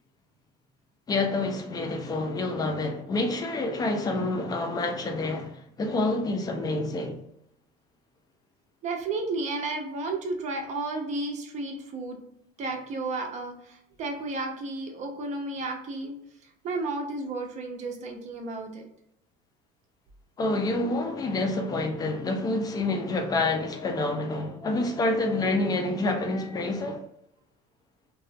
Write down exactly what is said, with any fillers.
Kyoto is beautiful. You'll love it. Make sure you try some uh, matcha there. The quality is amazing. Definitely, and I want to try all the street food, takyo, uh, takoyaki, okonomiyaki. My mouth is watering just thinking about it. Oh, you won't be disappointed. The food scene in Japan is phenomenal. Have you started learning any Japanese phrases?